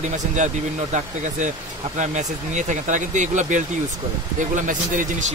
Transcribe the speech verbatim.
Messenger বিভিন্ন ডাক থেকে আপনার মেসেজ নিয়ে থাকেন, তারা কিন্তু এগুলো বেল্ট ইউজ করে, এগুলো মেসেঞ্জারি জিনিস